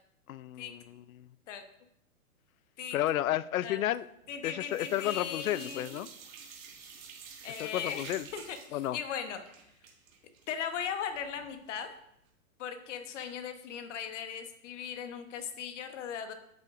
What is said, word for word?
tic, Mm, tac, pero tic, bueno, al, al tac, final ti, ti, es ti, est- ti, estar ti. contra Rapunzel, pues, ¿no? Estar contra Eh, Rapunzel, ¿o y no? bueno, te la voy a valer la mitad porque el sueño de Flynn Rider es vivir en un castillo rodeado